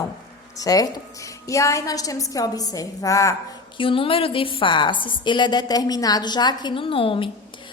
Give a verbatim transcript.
certo? E aí nós temos que observar que o número de faces, ele é determinado já aqui no nome.